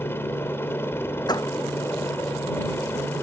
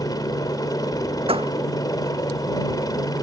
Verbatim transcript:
(no speech)